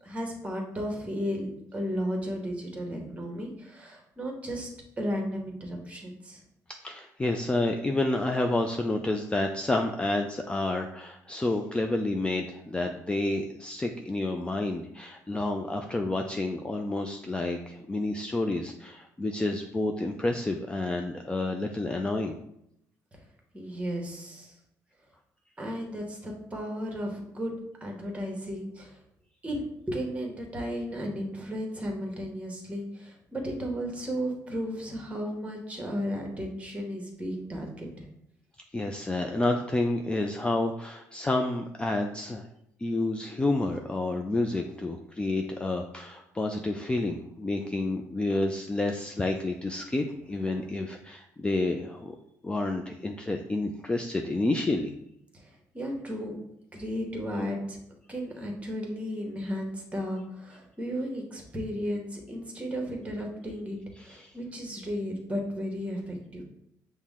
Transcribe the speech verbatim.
as part of a, a larger digital economy, not just random interruptions. Yes, uh, even I have also noticed that some ads are so cleverly made that they stick in your mind long after watching, almost like mini stories, which is both impressive and a little annoying. Yes, and that's the power of good advertising. It can entertain and influence simultaneously, but it also proves how much our attention is being targeted. Yes, uh, another thing is how some ads use humor or music to create a positive feeling, making viewers less likely to skip even if they weren't inter- interested initially. Yeah, true. Creative ads can actually enhance the viewing experience instead of interrupting it, which is rare but very effective.